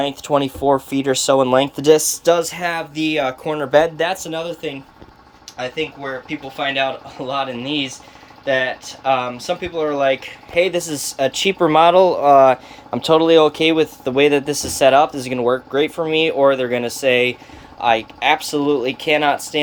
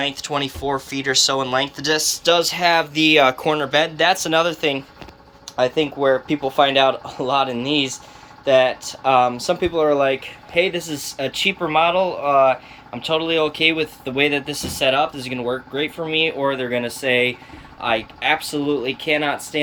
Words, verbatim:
length, twenty-four feet or so in length. This does have the uh, corner bed. That's another thing I think where people find out a lot in these, that um, some people are like, hey, this is a cheaper model, uh, I'm totally okay with the way that this is set up, this is going to work great for me, or they're going to say, I absolutely cannot stand